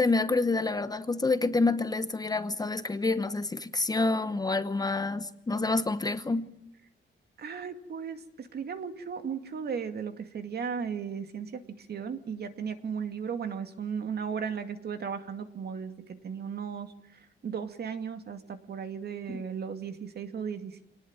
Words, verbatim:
Me da curiosidad, la verdad, justo de qué tema tal vez te hubiera gustado escribir, no sé si ficción o algo más, no sé, más complejo. Ay, pues escribía mucho, mucho de, de lo que sería eh, ciencia ficción y ya tenía como un libro, bueno, es un- una obra en la que estuve trabajando como desde que tenía unos doce años hasta por ahí de los dieciséis o diecisiete.